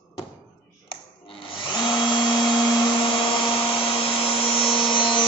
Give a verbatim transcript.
(no speech)